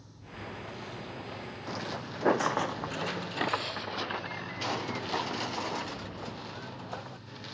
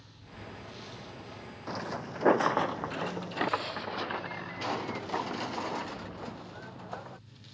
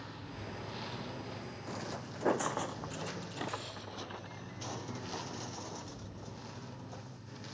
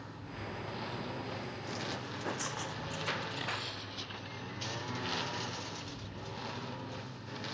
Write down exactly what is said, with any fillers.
(no speech)